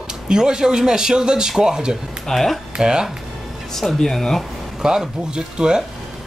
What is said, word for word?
E hoje é o Smashando da Discórdia. Ah, é? É. Sabia, não. Claro, burro do jeito que tu é.